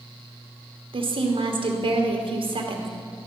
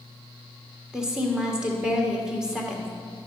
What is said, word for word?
This scene lasted barely a few seconds.